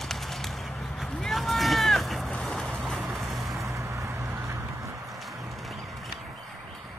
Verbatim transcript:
(no speech)